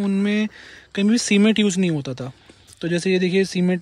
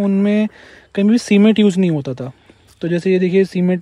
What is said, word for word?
उनमें कहीं भी सीमेंट यूज़ नहीं होता था। तो जैसे ये देखिए सीमेंट